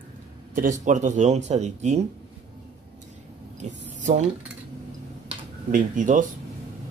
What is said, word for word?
tres cuartos de onza de gin, que son veintidós